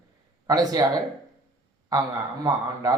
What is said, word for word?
கடைசியாக அவங்க அம்மா ஆண்டாள்